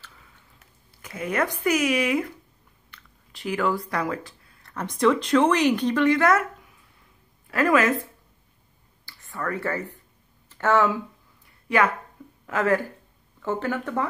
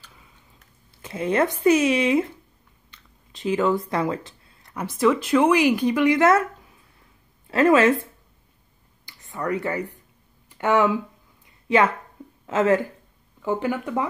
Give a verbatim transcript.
K F C Cheetos sandwich. I'm still chewing. Can you believe that? Anyways, sorry guys. Um, yeah. A ver, open up the box.